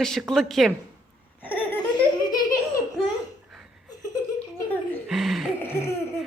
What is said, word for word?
Işıklı kim?